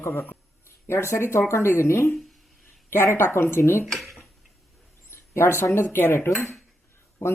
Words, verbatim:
ಹಾಕೋಬೇಕು. ಎರಡು ಸರಿ ತೊಳ್ಕೊಂಡಿದ್ದೀನಿ. ಕ್ಯಾರೆಟ್ ಹಾಕ್ಕೊತೀನಿ. ಎರಡು ಸಣ್ಣದ ಕ್ಯಾರೆಟು,